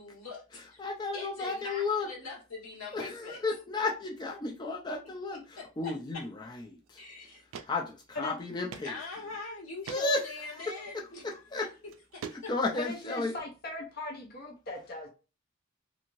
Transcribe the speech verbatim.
Look. I gotta go back and look. It's enough to be number six. Now you got me going back to look. Oh, you right. I just copied and pasted. Uh-huh. You sure damn did. Go ahead, Shelly. There's this like third party group that does